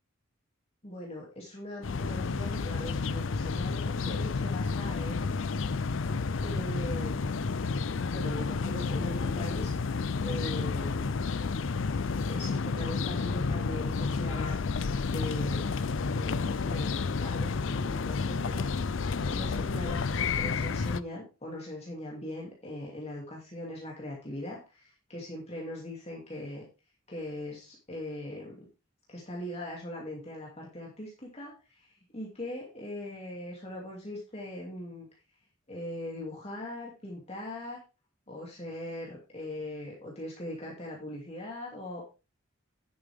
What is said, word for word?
Bueno, es una metodología que todavía es profesional, se, se basa en, eh, bueno, me imagino que en algún país eh, existe también esta técnica de búsqueda de, bueno, a veces una de las cosas que nos enseñan o nos enseñan bien eh, en la educación es la creatividad, que siempre nos dicen que, que es... Eh, que está ligada solamente a la parte artística y que eh, solo consiste en eh, dibujar, pintar o ser eh, o tienes que dedicarte a la publicidad o